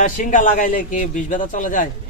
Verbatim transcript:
সিঙ্গা লাগাইলে কি বিষ ব্যথা চলে যায়?